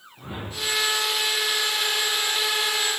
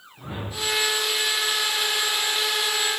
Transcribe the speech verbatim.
(no speech)